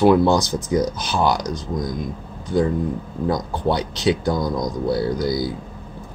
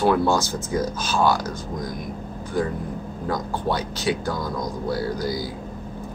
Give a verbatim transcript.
when MOSFETs get hot is when they're not quite kicked on all the way, or they